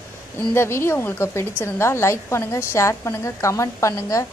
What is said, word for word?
இந்த வீடியோ உங்களுக்கு பிடிச்சிருந்தா லைக் பண்ணுங்க, ஷேர் பண்ணுங்க, கமெண்ட் பண்ணுங்க.